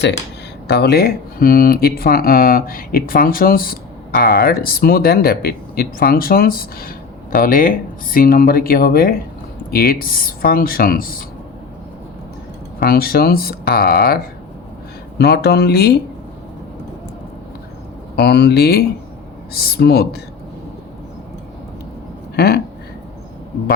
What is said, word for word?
আছে, তাহলে ইট ইট functions R smooth and rapid. It functions, তাহলে সি নম্বরে কী হবে, it's functions functions are not only only smooth, হ্যাঁ,